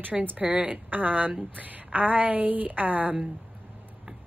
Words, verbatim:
transparent. Um, I, um,